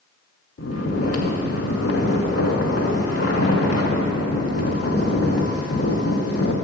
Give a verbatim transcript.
(no speech)